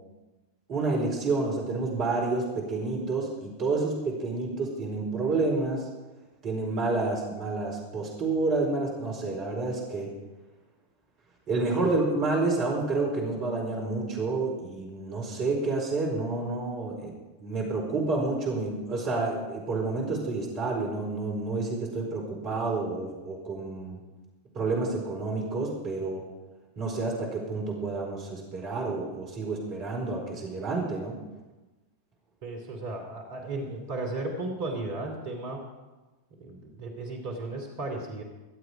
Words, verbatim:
una elección, o sea, tenemos varios pequeñitos y todos esos pequeñitos tienen problemas, tienen malas, malas posturas, malas, no sé, la verdad es que el mejor de los males aún creo que nos va a dañar mucho y no sé qué hacer, no, no, eh, me preocupa mucho, mi, o sea, por el momento estoy estable, no, no, no voy a decir que estoy preocupado o, o con problemas económicos, pero no sé hasta qué punto podamos esperar o, o sigo esperando a que se levante, ¿no? Pues, o sea, a- a- en- para hacer puntualidad, el tema eh, de, de situaciones parecidas